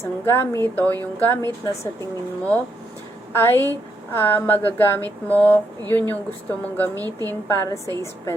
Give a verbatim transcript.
isang gamit o yung gamit na sa tingin mo ay uh, magagamit mo, yun yung gusto mong gamitin para sa spell